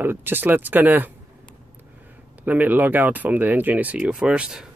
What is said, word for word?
Uh, just let's gonna let me log out from the Nginx E U first.